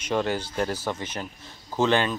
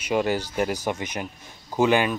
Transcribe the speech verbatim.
Sure is there is sufficient coolant